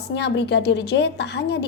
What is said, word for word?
Brigadir J tak hanya di